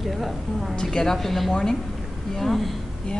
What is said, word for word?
Do it. To get up in the morning? Yeah. Mm. Yeah.